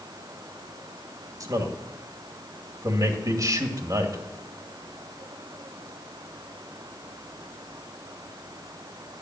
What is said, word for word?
Smell, gonna make big shoot tonight.